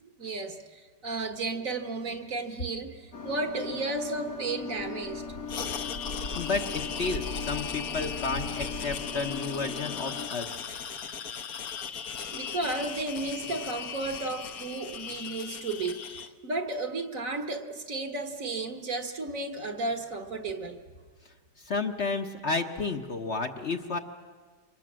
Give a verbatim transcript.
Yes, a gentle movement can heal what years of pain damaged. But still, some people can't accept the new version of us. Because they miss the comfort of who we used to be. But uh, we can't stay the same just to make others comfortable. Sometimes I think, what if